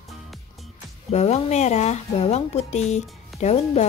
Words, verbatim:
bawang merah, bawang putih, daun bawang,